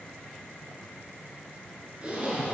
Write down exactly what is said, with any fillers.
(no speech)